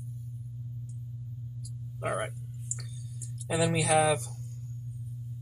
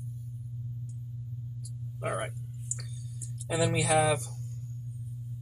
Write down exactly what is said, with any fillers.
All right. And then we have